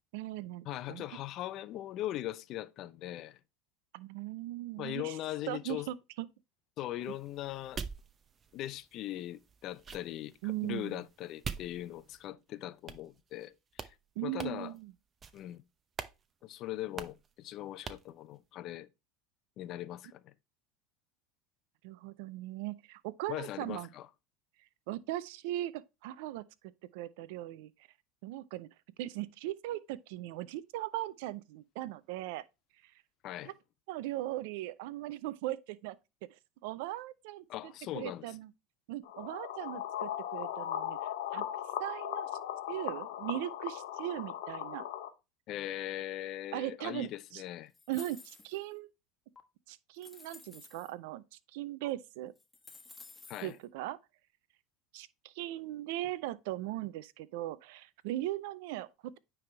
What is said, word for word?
ああ、なるはい、ちょっとほどね。母親も料理が好きだったんで、ああ、まあ、い美味ろんなしそう。味に挑そう、いろんなレシピだったり、うルーだん。ったりっていうのを使ってたと思うんで、うまあ、ただ、ん。うん、それでも一番美味しかったもの、カレーになりますかね。なるほどね。お母マヤさんあります様、か？私が、母が作ってくれた料理、どうかな。私ね、小さい時におじいちゃんおばあちゃん家にいたので、はい。母の料理、あんまり覚えてなくて、おばあちゃん作あ、ってくそうなんです。れたの、うん、おばあちゃんが作ってくれたのはね、白菜のシチュー、ミルクシチューみたいな。あれへえ、あ、多分、いいですチね。うん、チキン、チキン、なんていうんですか、あの、チキンベース、スーはい。プが。チキンでだと思うんですけど、冬のね、ホタテ